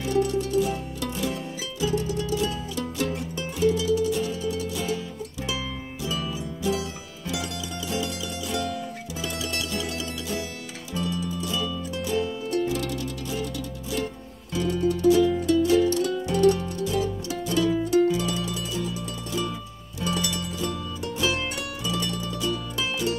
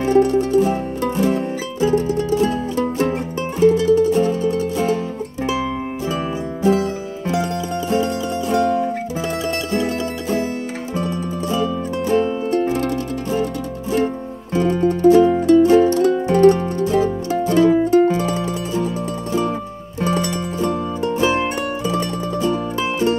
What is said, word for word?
(no speech)